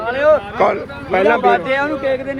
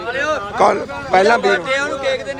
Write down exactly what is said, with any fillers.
ਪਹਿਲਾਂ ਬਾਡੇ ਉਹਨੂੰ ਕੇਕ ਦੇ